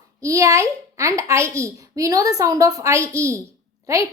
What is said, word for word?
E I and I E. We know the sound of I E, right?